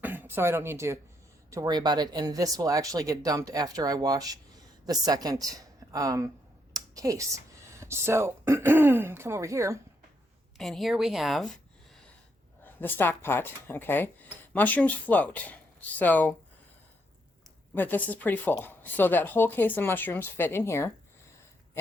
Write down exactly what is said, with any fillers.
So I don't need to, to worry about it. And this will actually get dumped after I wash the second um, case. So come over here. And here we have the stock pot, okay? Mushrooms float. So, but this is pretty full. So that whole case of mushrooms fit in here.